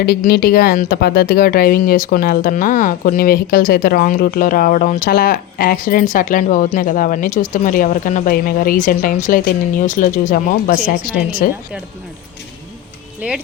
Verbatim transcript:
డిగ్నిటీగా ఎంత పద్ధతిగా డ్రైవింగ్ చేసుకొని వెళ్తున్నా కొన్ని వెహికల్స్ అయితే రాంగ్ రూట్లో రావడం, చాలా యాక్సిడెంట్స్ అట్లాంటివి అవుతున్నాయి కదా. అవన్నీ చూస్తే మరి ఎవరికన్నా భయమేగా. రీసెంట్ టైమ్స్లో అయితే ఎన్ని న్యూస్లో చూసామో బస్ యాక్సిడెంట్స్.